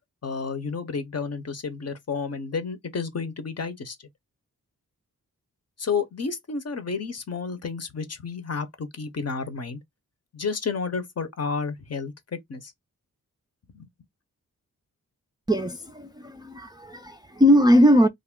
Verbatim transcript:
uh, you know break down into simpler form, and then it is going to be digested. So these things are very small things which we have to keep in our mind just in order for our health fitness. Yes, you know, I have